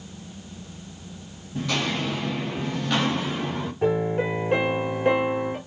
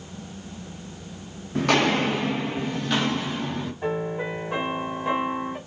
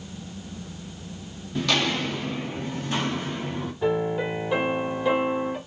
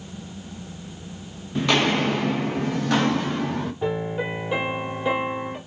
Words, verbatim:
(no speech)